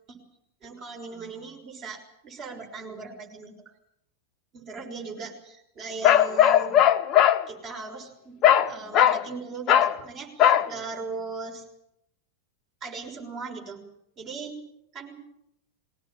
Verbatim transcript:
Dan kalau minuman ini bisa bisa bertahan beberapa jam gitu kan. Terus dia juga nggak yang kita harus uh, masukin dulu gitu, maksudnya nggak harus ada yang semua gitu. Jadi kan